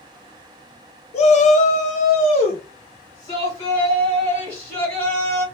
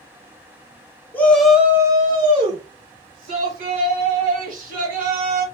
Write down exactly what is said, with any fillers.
Woo! Selfish sugar!